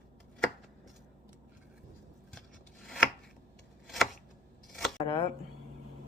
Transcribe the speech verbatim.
Up.